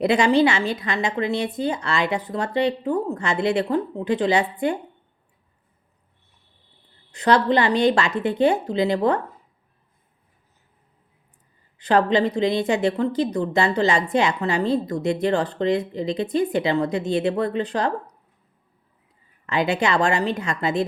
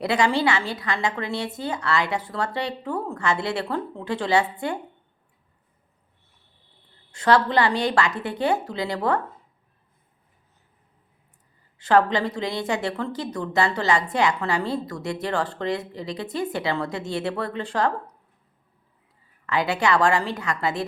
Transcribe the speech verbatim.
এটাকে আমি নামিয়ে ঠান্ডা করে নিয়েছি। আর এটা শুধুমাত্র একটু ঘা দিলে দেখুন উঠে চলে আসছে। সবগুলো আমি এই বাটি থেকে তুলে নেব। সবগুলো আমি তুলে নিয়েছি। আর দেখুন কি দুর্দান্ত লাগছে। এখন আমি দুধের যে রস করে রেখেছি সেটার মধ্যে দিয়ে দেবো এগুলো সব। আর এটাকে আবার আমি ঢাকনা দিয়ে